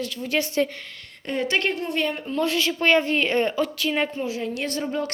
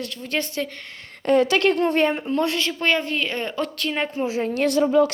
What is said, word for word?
dwudziesty. Tak jak mówiłem, może się pojawi odcinek, może nie z Robloxa.